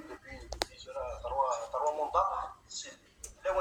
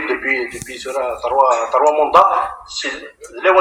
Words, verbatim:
Depuis, depuis cela, trois mois, c'est